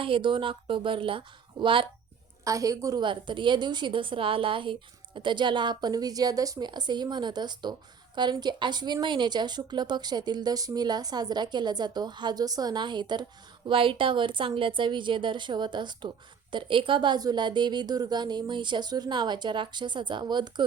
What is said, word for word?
आहे दोन ऑक्टोबरला, वार आहे गुरुवार. तर या दिवशी दसरा आला आहे. आता ज्याला आपण विजयादशमी असेही म्हणत असतो, कारण की आश्विन महिन्याच्या शुक्ल पक्षातील दशमीला साजरा केला जातो. हा जो सण आहे तर वाईटावर चांगल्याचा विजय दर्शवत असतो. तर एका बाजूला देवी दुर्गाने महिषासूर नावाच्या राक्षसाचा वध करून